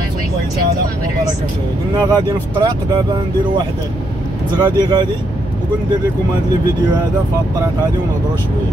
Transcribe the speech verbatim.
الله تعالى وبركاته. كنا غاديين في الطريق، دابا نديروا واحد غادي غادي وكندير لكم هذا الفيديو هذا في الطريق هذه ونهضروا شويه.